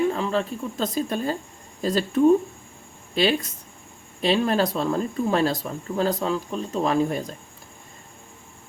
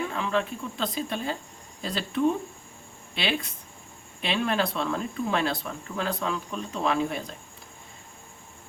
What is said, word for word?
আমরা কি করতেছি তাহলে এই যে two x N minus one মানে two minus one two minus one করলে তো ওয়ানই হয়ে যায়